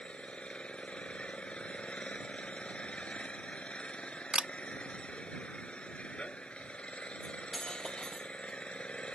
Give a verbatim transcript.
(no speech)